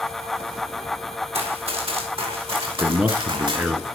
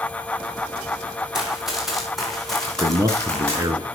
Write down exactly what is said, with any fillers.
There must have been error.